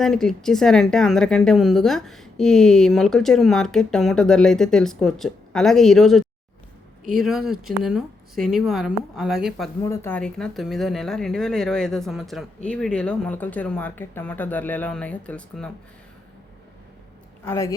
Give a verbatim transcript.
దాన్ని క్లిక్ చేశారంటే అందరికంటే ముందుగా ఈ మొలకల చెరువు మార్కెట్ టమోటా ధరలు అయితే తెలుసుకోవచ్చు. అలాగే ఈరోజు ఈరోజు వచ్చిందను శనివారము, అలాగే పదమూడో తారీఖున తొమ్మిదో నెల రెండు వేల ఇరవై ఐదో సంవత్సరం. ఈ వీడియోలో మొలకల చెరువు మార్కెట్ టమోటా ధరలు ఎలా ఉన్నాయో తెలుసుకుందాం. అలాగే